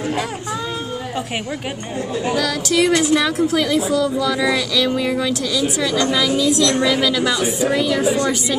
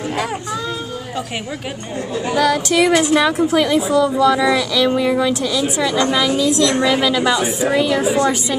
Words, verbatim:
Okay, we're good now. The tube is now completely full of water, and we are going to insert the magnesium ribbon about three or four centimeters